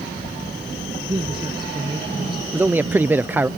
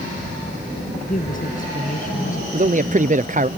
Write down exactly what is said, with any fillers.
There's only a pretty bit of chiro